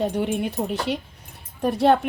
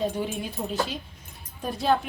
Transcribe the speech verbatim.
त्या दोरीने थोडीशी. तर जे आपले